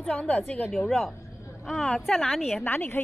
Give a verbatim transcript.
装的这个牛肉啊，在哪里？哪里可以？